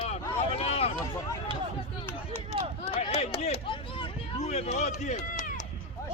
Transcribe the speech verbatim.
Ej, nie! Due, wychodnie!